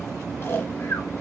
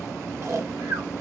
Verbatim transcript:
(no speech)